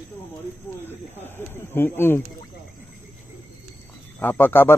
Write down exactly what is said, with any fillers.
Itu humori po. Hmm. Apa kabar